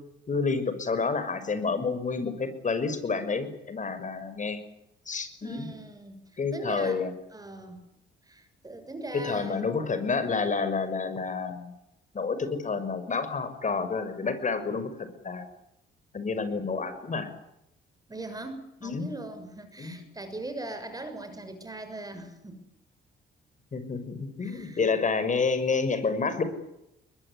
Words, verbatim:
cứ liên tục sau đó là Hải sẽ mở một nguyên một cái playlist của bạn đấy để mà mà nghe. Ừ. Cái Tính ra thời ờ, t- tính cái thời ra mà Noo Phước Thịnh á là là là là là nổi từ cái thời mà báo thao học trò cơ, thì cái background của Noo Phước Thịnh là hình như là người mẫu ảnh mà. bây giờ hả? Ừ. Không biết luôn. Trà chỉ biết ờ, anh đó là một anh chàng đẹp trai thôi à. Vậy là Trà nghe nghe nhạc bằng mắt đúng